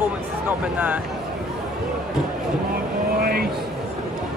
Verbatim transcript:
Performance has not been there. Come on, boys.